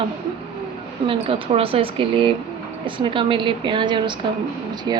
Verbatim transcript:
अब मैंने कहा थोड़ा सा इसके लिए, इसने कहा मेरे लिए प्याज और उसका भुजिया